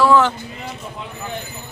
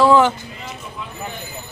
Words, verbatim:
Oh.